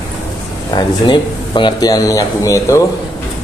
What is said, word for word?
Nah, di sini pengertian minyak bumi itu